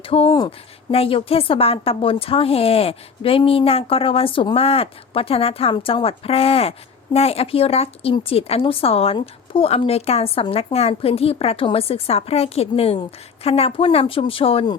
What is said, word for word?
ทุ่งนายกเทศบาลตำบลช่อแฮโดยมีนางกรวรรณสุมาศวัฒนธรรมจังหวัดแพร่นายอภิรักษ์อิมจิตอนุสรณ์ผู้อำนวยการสำนักงานพื้นที่ประถมศึกษาแพร่เขตหนึ่งคณะผู้นำชุมชน